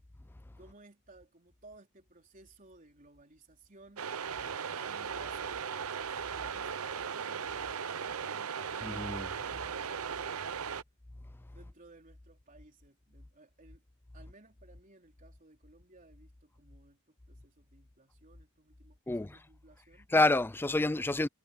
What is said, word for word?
cómo, esta, cómo todo este proceso de globalización dentro de nuestros países. En, al menos para mí, en el caso de Colombia, he visto como estos procesos de inflación, estos últimos procesos uh, de inflación. Claro, yo soy, yo soy